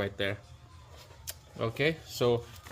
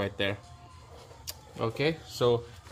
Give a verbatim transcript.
right there. Okay, so